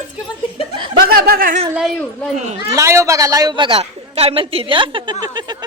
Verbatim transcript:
बघा बघा हा लाईव्ह लाईव्ह लाईव्ह बघा लाईव्ह बघा काय म्हणते त्या